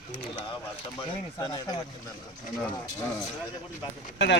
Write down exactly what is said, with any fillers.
వర్షం